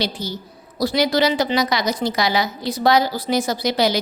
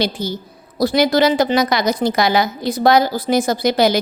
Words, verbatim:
में थी। उसने तुरंत अपना कागज निकाला। इस बार उसने सबसे पहले